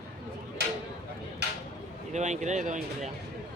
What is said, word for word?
இது வாங்கிக்கிறியா இது வாங்கிக்கிறியா